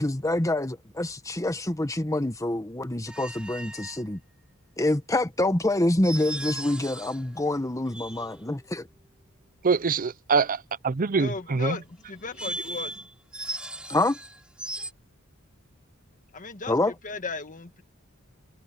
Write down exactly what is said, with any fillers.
Because that guy's that's che- that's super cheap money for what he's supposed to bring to City. If Pep don't play this nigga this weekend, I'm going to lose my mind. No, it's I, I, I've been. No, mm-hmm. no, prepare for the worst. Huh? I mean, just Hello? prepare that it won't.